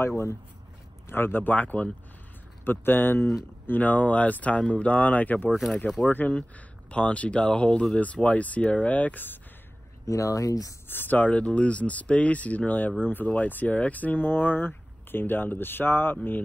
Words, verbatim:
white one, or the black one. But then, you know, as time moved on, I kept working, I kept working. Paunchy got a hold of this white C R X. You know, he started losing space. He didn't really have room for the white C R X anymore. Came down to the shop. Me and